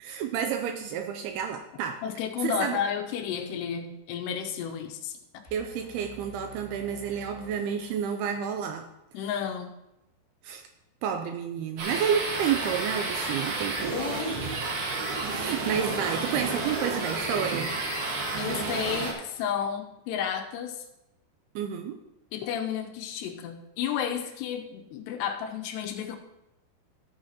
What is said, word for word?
Mas eu vou te, eu vou chegar lá. Tá. Eu fiquei com Você dó, sabe, tá? Eu queria que ele, ele mereceu isso, sim, tá? eu fiquei com dó também, mas ele obviamente não vai rolar. Não. Pobre menino. Mas ele tentou, né, o bichinho? Tentou. Mas vai, tu conhece alguma coisa da história? Eu sei que são piratas Uhum. e tem o menino que estica. E o ex que br- aparentemente briga